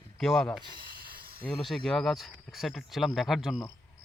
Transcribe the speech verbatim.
গেওয়া গাছ। এই হলো সেই গেওয়া গাছ। এক্সাইটেড ছিলাম দেখার জন্য।